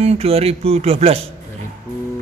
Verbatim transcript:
dua ribu dua belas.